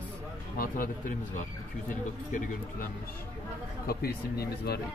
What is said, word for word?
Hatıra defterimiz var. iki yüz elli dokuz kere görüntülenmiş. Kapı isimliğimiz var.